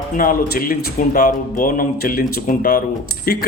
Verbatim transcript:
రత్నాలు చెల్లించుకుంటారు, బోనం చెల్లించుకుంటారు. ఇక్కడ